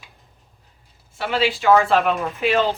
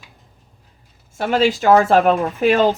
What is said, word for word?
Some of these jars I've overfilled.